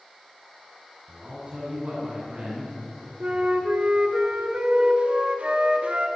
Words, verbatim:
I'll tell you what, my friend.